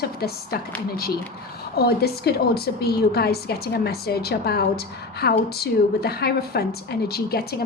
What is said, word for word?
of the stuck energy. Or this could also be you guys getting a message about how to, with the Hierophant energy, getting a